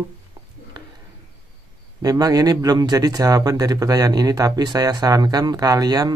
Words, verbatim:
Memang ini belum jadi jawaban dari pertanyaan ini, tapi saya sarankan kalian